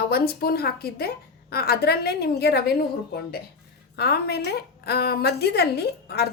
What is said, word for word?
ಒಂದು ಸ್ಪೂನ್ ಹಾಕಿದ್ದೆ, ಅದರಲ್ಲೇ ನಿಮಗೆ ರವೆನೂ ಹುರ್ಕೊಂಡೆ. ಆಮೇಲೆ ಮಧ್ಯದಲ್ಲಿ ಅರ್ಧ